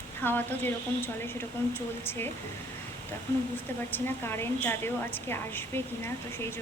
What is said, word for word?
হাওয়া তো যেরকম চলে সেরকম চলছে। তো এখনও বুঝতে পারছি না কারেন্ট আদেও আজকে আসবে কি না, তো সেই